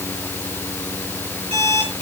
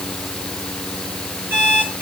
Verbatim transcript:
(no speech)